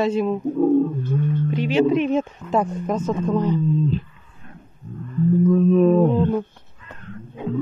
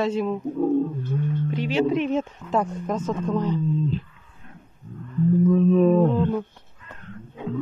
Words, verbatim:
Зиму. Привет, привет. Так, красотка моя. Ладно.